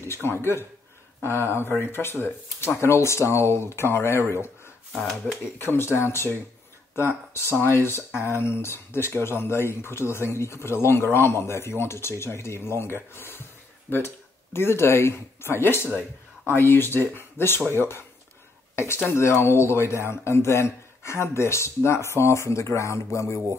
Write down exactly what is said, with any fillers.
it's quite good. Uh, I'm very impressed with it. It's like an old style car aerial, uh, but it comes down to that size, and this goes on there. You can put other things, you can put a longer arm on there if you wanted to, to make it even longer. But the other day, in fact yesterday, I used it this way up, extended the arm all the way down, and then had this that far from the ground when we were